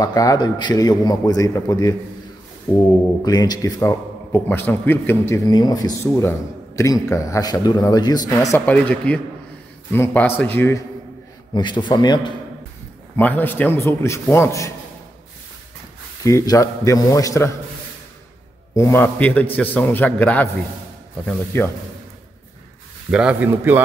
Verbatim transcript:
facada. Eu tirei alguma coisa aí para poder o cliente aqui ficar um pouco mais tranquilo, porque não teve nenhuma fissura, trinca, rachadura, nada disso. Então essa parede aqui não passa de um estofamento. Mas nós temos outros pontos que já demonstra uma perda de seção já grave. Tá vendo aqui, ó? Grave no pilar.